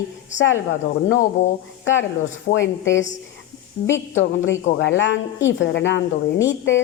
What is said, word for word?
Salvador Novo, Carlos Fuentes, Víctor Rico Galán y Fernando Benítez.